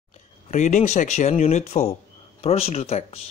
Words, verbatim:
Reading section Unit four. Procedure text.